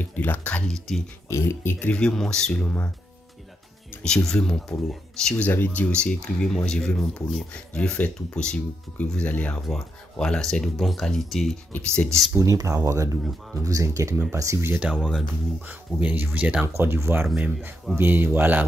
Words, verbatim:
de la qualité et écrivez-moi seulement. Je veux mon polo. Si vous avez dit aussi, écrivez-moi, je veux mon polo. Je vais faire tout possible pour que vous allez avoir. Voilà, c'est de bonne qualité et puis c'est disponible à Ouagadougou. Ne vous inquiétez même pas si vous êtes à Ouagadougou ou bien vous êtes en Côte d'Ivoire même ou bien voilà.